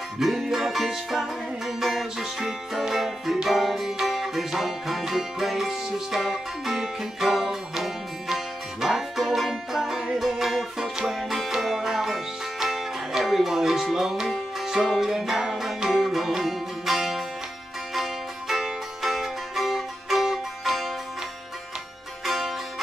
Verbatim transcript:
New York is fine, there's a street for everybody. There's all kinds of places that you can call home. There's life going by there for twenty-four hours, and everyone is lonely, so you're not on your own.